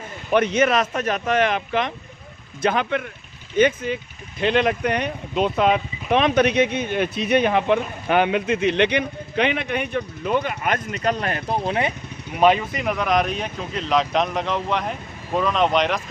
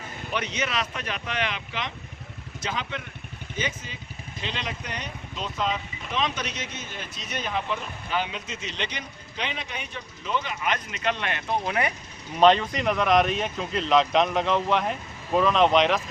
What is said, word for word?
और ये रास्ता जाता है आपका जहाँ पर एक से एक ठेले लगते हैं, डोसा तमाम तरीके की चीज़ें यहाँ पर आ, मिलती थी। लेकिन कहीं ना कहीं जब लोग आज निकल रहे हैं तो उन्हें मायूसी नज़र आ रही है, क्योंकि लॉकडाउन लगा हुआ है, कोरोना वायरस